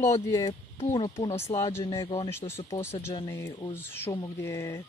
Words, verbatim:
Plod je puno, puno slađi nego oni što su posađeni uz šumu gdje je